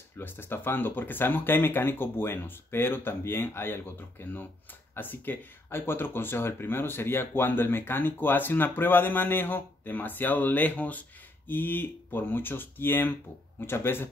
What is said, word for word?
lo está estafando, porque sabemos que hay mecánicos buenos, pero también hay otros que no. Así que hay cuatro consejos. El primero sería cuando el mecánico hace una prueba de manejo demasiado lejos y por mucho tiempo. Muchas veces